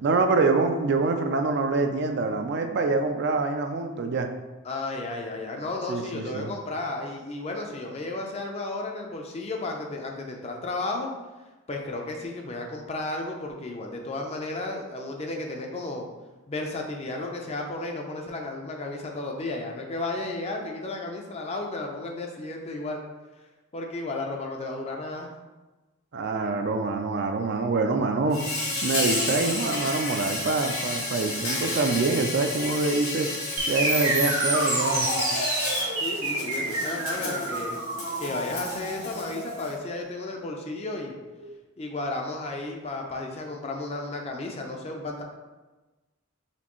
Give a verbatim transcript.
No, no, pero yo con, yo con el Fernando no hablé de tienda, hablamos de para allá a comprar la vaina juntos, ya. Ah, ya, ya, ya. No, no, Sí, sí, yo sí, te voy a sí. comprar. Y, y bueno, si yo me llevo a hacer algo ahora en el bolsillo para antes de, antes de entrar al trabajo, pues creo que sí, que me voy a comprar algo porque igual de todas maneras uno tiene que tener como versatilidad en lo que se va a poner y no ponerse la misma camisa todos los días. Ya no es que vaya a llegar, me quito la camisa, la lavo y me la pongo el día siguiente igual. Porque igual la ropa no te va a durar nada. Claro, mano, claro, mano. Bueno, mano, me avisa ahí, no, mano, moral para pa, pa ir juntos también, que sabes cómo le dice, ya hay nada que hacer, ¿no? Sí, sí, sí, entonces nada, que, que vayas a hacer eso, me avisas para ver si ya yo tengo en el bolsillo y, y cuadramos ahí para irse a comprarme una, una camisa, no sé, un pantalón.